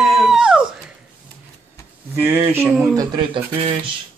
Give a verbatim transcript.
Vixe, é muita treta, vixe.